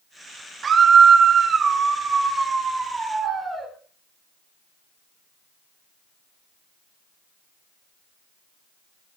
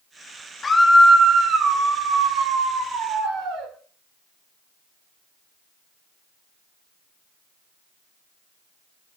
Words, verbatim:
(no speech)